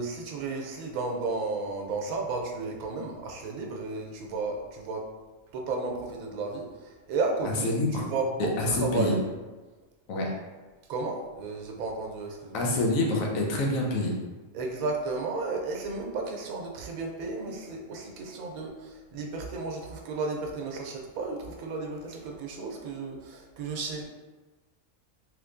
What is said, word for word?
Si tu réussis dans, dans, dans ça, bah, tu es quand même assez libre et tu vas, tu vas totalement profiter de la vie. Et à Assez côté, tu libre vas et beaucoup assez travailler. payé. Ouais. Comment? Euh, J'ai pas entendu, excuse-moi. Assez libre et très bien payé. Exactement, et c'est même pas question de très bien payer, mais c'est aussi question de liberté. Moi, je trouve que la liberté ne s'achète pas, je trouve que la liberté, c'est quelque chose que je, que je sais